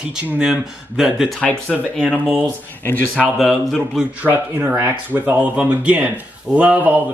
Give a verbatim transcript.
teaching them the, the types of animals and just how the little blue truck interacts with all of them. Again, love all the